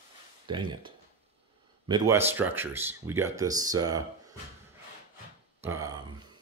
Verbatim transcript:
Dang it. Midwest Structures. We got this uh, um,